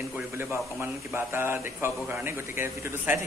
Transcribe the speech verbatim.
কৰিবলৈ বা অকমান কিবা এটা দেখুৱাবৰ কাৰণে গতিকে ভিডিঅ'টো চাই